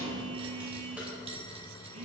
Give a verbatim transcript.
(no speech)